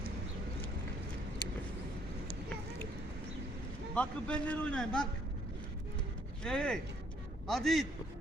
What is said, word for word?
Bakın benimle oynayın bak. Hey, hadi.